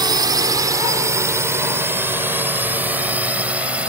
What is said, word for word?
(no speech)